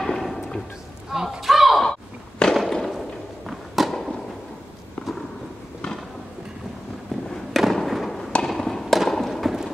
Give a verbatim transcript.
Gut.